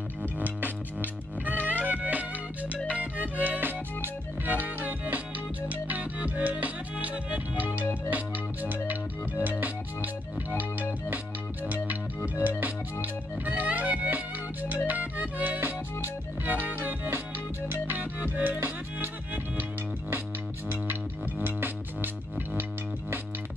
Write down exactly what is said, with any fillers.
(no speech)